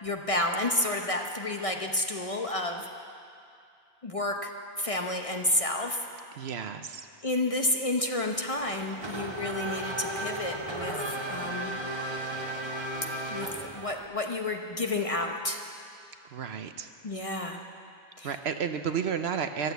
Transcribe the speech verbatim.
your balance, sort of that three-legged stool of work, family, and self. Yes. In this interim time, you really needed to pivot with um, with what what you were giving out. Right. Yeah. Right. And, and believe it or not, I